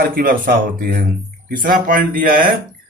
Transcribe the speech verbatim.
की वर्षा होती है। तीसरा पॉइंट दिया है